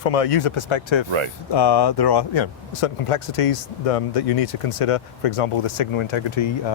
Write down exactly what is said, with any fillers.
From a user perspective, right. uh, there are you know, certain complexities um, that you need to consider. For example, the signal integrity uh,